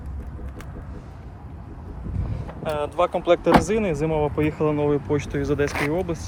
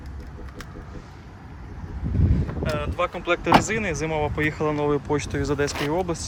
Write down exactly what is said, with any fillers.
Два комплекти резини. Зимова поїхала новою почтою з Одеської області.